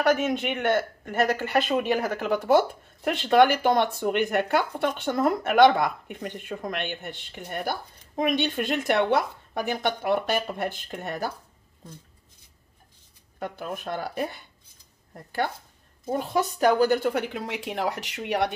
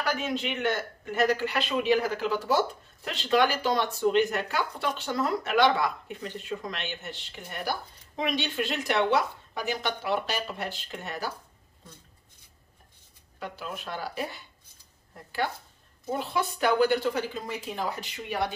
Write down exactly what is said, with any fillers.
غادي نجي لهذاك الحشو ديال هذاك البطبوط، تنشد غير لي طوماط سوغيز هكا وتنقسمهم على أربعة كيف ما تشوفوا معايا بهذا الشكل هذا. وعندي الفجل تا هو غادي نقطعو رقيق بهذا الشكل هذا، نقطعو شرائح هكا. والخص تا هو درتو في هذيك الماكينه واحد شويه غادي